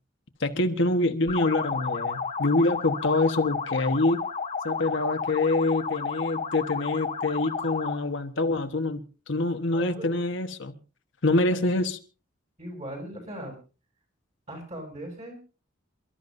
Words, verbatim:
sea, es que yo no, hubi- yo ni hablara con ella. Yo hubiera cortado eso porque ahí esa pelada va a querer tenerte, tenerte ahí como aguantado cuando tú no, tú no, no debes tener eso. No mereces eso. Igual, o sea, hasta donde yo sé.